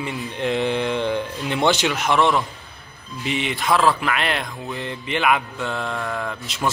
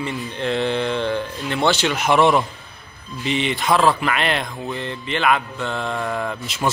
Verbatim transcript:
من آه ان مؤشر الحرارة بيتحرك معاه وبيلعب آه مش مظبوط.